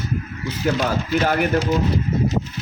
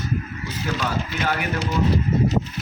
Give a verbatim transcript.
उसके बाद फिर आगे देखो